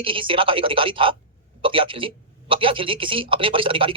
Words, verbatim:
की ही सेना का एक अधिकारी था बख्तियार खिलजी। बख्तियार खिलजी किसी अपने वरिष्ठ अधिकारी